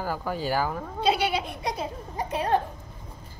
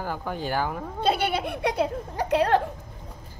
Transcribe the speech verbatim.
Đâu có gì đâu nó. Kìa kìa kìa, nó kiểu nó kiểu